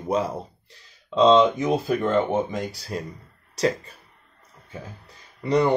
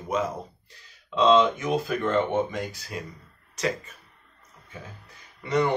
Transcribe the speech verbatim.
well, uh, you will figure out what makes him tick. Okay, and then